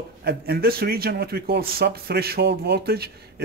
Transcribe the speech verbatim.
in this region, what we call sub-threshold voltage